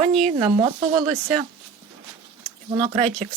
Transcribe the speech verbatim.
намотувалося, і воно крайчик